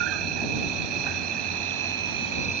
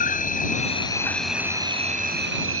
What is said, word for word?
(no speech)